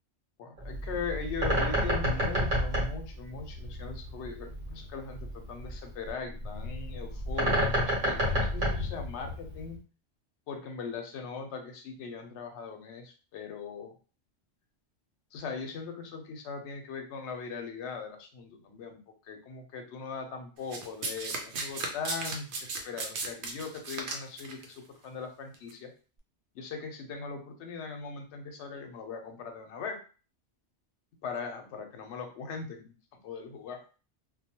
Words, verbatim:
Buah, es que ellos, ellos tienen mucho, mucho, mucha ilusión de desarrollo. Creo que por eso que la gente está tan desesperada y tan eufórica. No sé si eso sea marketing, porque en verdad se nota que sí, que ellos han trabajado en eso, pero tú sabes, yo siento que eso quizás tiene que ver con la viralidad del asunto también, porque como que tú no das tampoco de algo tan desesperado. O sea, que yo que te digo que no soy súper fan de la franquicia, yo sé que si tengo la oportunidad en el momento en que salga, yo me lo voy a comprar de una vez, para, para que no me lo cuenten, a poder jugar.